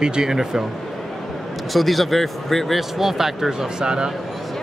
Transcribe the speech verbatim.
B J Interfilm. So these are very various form factors of SATA.